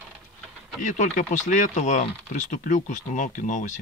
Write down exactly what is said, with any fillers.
И только после этого приступлю к установке новой сигналки.